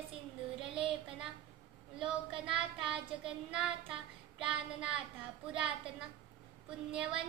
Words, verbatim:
सिंदूरलेपना लोकनाथा Jagannatha प्राणनाथा पुरातना पुण्यवन